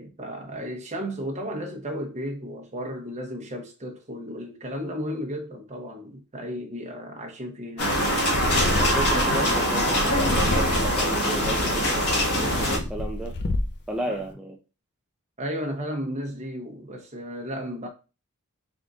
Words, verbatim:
فالشمس، وطبعا لازم تعمل بيت، وحوار لازم الشمس تدخل، والكلام ده مهم جدا طبعا في أي بيئة عايشين فيها. الفكرة في نفس الوقت كمان لما المطر بيغطي الكلام ده، فلا يعني. أيوة أنا فعلا من الناس دي، بس لا من